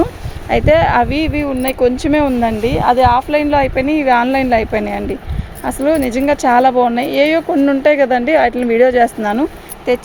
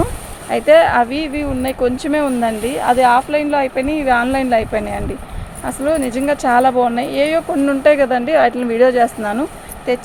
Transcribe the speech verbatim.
అయితే అవి ఇవి ఉన్నాయి, కొంచెమే ఉందండి. అది ఆఫ్లైన్లో అయిపోయినాయి, ఇవి ఆన్లైన్లో అయిపోయినాయి అండి. అసలు నిజంగా చాలా బాగున్నాయి. ఏయో కొన్ని ఉంటాయి కదండి, వాటిని వీడియో చేస్తున్నాను.